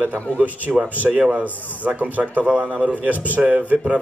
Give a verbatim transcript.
tam ugościła, przejęła, zakontraktowała nam również wyprawę